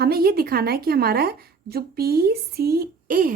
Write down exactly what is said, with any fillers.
हमें ये दिखाना है कि हमारा जो पी सी ए है